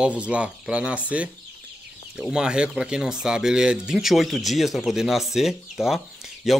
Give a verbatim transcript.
ovos lá para nascer. O marreco, para quem não sabe, ele é vinte e oito dias para poder nascer, tá? E é